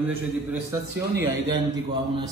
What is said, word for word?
invece di prestazioni è identico a una